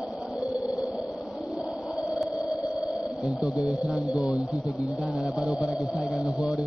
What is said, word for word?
El toque de Franco, insiste Quintana, la paró para que salgan los jugadores.